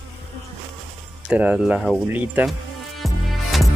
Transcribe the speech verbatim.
tras la jaulita.